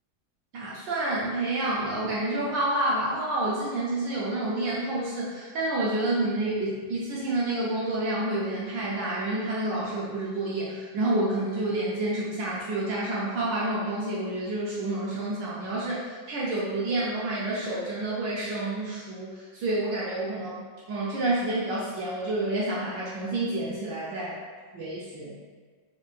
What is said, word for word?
打算培养的，我感觉就是画画吧。画画我之前其实有那种练透视，但是我觉得可能那一一次性的那个工作量会有点太大，因为他那个老师有布置作业，然后我可能就有点坚持不下去。又加上画画这种东西，我觉得就是熟能生巧，你要是太久不练的话，你的手真的会生疏。所以我感觉我可能，嗯，这段时间比较闲，我就有点想把它重新捡起来再学一学。